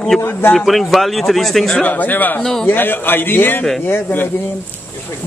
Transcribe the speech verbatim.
You, you're putting value to these things too? No. Yes. I D name? Yes, an I D name.